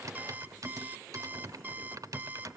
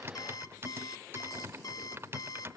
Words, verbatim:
(no speech)